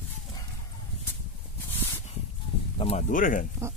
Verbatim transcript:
Tambah dura kan?